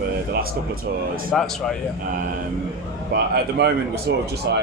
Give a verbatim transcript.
for the last couple of tours. That's right, yeah. Um, but at the moment we're sort of just like